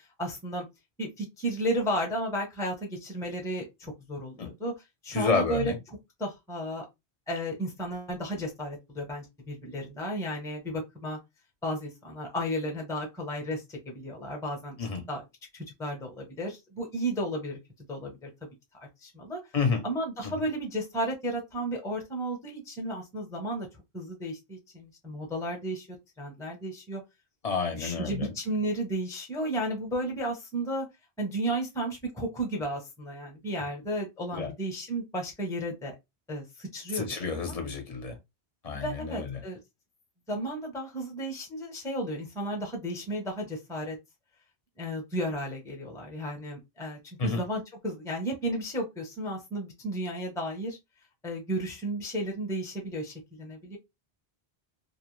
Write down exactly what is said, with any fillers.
Aslında bir fikirleri vardı ama belki hayata geçirmeleri çok zor Hı. olurdu. Şu Güzel anda, bir böyle, örnek. çok daha, eee, insanlar daha cesaret buluyor bence birbirlerinden. Yani, bir bakıma bazı insanlar ailelerine daha kolay rest çekebiliyorlar. Bazen, Hı işte, hı. daha küçük çocuklar da olabilir. Bu iyi de olabilir, kötü de olabilir, tabii ki tartışmalı. Hı hı. Ama Hı daha, hı. böyle, bir cesaret yaratan bir ortam olduğu için ve aslında zaman da çok hızlı değiştiği için, işte, modalar değişiyor, trendler değişiyor, Aynen düşünce öyle. biçimleri değişiyor. Yani, bu, böyle, bir aslında, hani, dünyayı sarmış bir koku gibi aslında, yani. Bir yerde olan bir değişim başka yere de, eee, sıçrıyor Sıçrıyor böyle. hızlı bir şekilde. Ve Aynen evet, öyle. eee, zaman da daha hızlı değişince şey oluyor, insanlar daha değişmeye daha cesaret, eee, duyar hâle geliyorlar. Yani, eee, Hı çünkü hı. zaman çok hızlı Yani, yepyeni bir şey okuyorsun ve aslında bütün dünyaya dair, eee, görüşün, bir şeylerin değişebiliyor, şekillenebiliyor.